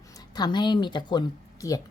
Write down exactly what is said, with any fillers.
ทำให้มีแต่คนเกลียด